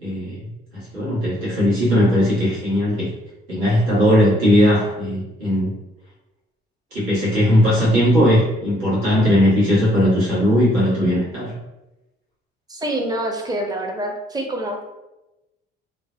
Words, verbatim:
Eh, así que bueno, te, te felicito, me parece que es genial que tengas esta doble actividad, eh, en, que pese a que es un pasatiempo, es importante, beneficioso para tu salud y para tu bienestar. Sí, no, es que la verdad, sí, como